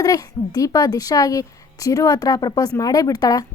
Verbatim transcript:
ಆದರೆ ದೀಪ ದಿಶಾಗೆ ಚಿರು ಹತ್ರ ಪ್ರಪೋಸ್ ಮಾಡೇ ಬಿಡ್ತಾಳ.